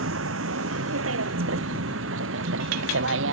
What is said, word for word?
Espera, espera, se vaya.